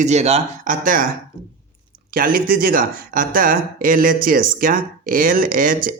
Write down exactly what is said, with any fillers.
दीजिएगा अतः क्या लिख दीजिएगा अतः एल एच एस क्या एल एच